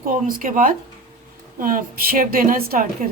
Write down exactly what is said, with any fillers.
को हम उसके बाद शेप देना स्टार्ट करें।